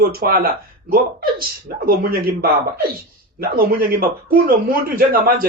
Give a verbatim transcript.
yothwala ngoba eish nangomunye ngimbamba eish nangomunye ngimbamba kunomuntu njengamanje